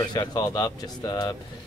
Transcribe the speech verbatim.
First got called up, just uh,